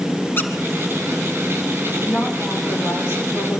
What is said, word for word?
Not authorized.